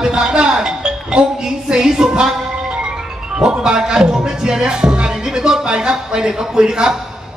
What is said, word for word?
ทางด้านองค์หญิงศรีสุภักดิ์พบกับบาทการชมและเชียร์เนี่ยการอย่างนี้เป็นต้นไปครับไปเด็กน้องคุยนะครับ